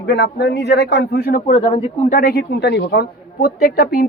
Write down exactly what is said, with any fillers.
দেখবেন আপনারা নিজেরাই কনফিউশনে পড়ে যাবেন যে কোনটা রেখে কোনটা নিব, কারণ প্রত্যেকটা পিন